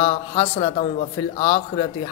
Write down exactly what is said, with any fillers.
हसनतम व फिल आखिरति